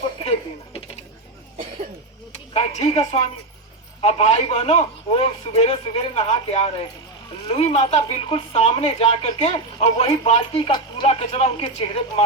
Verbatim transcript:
कहा ठीक है स्वामी। अब भाई बहनों वो सवेरे सवेरे नहा के आ रहे हैं। लुई माता बिल्कुल सामने जा करके और वही बाल्टी का कूड़ा कचरा उनके चेहरे पर